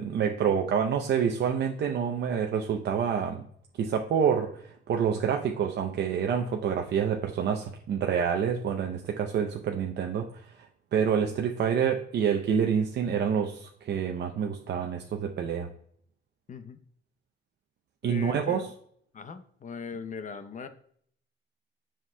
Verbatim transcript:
Me provocaba, no sé, visualmente no me resultaba, quizá por, por los gráficos, aunque eran fotografías de personas reales, bueno, en este caso del Super Nintendo, pero el Street Fighter y el Killer Instinct eran los que más me gustaban, estos de pelea. Ujú. ¿Y Eh, nuevos? ajá, pues mira, nue-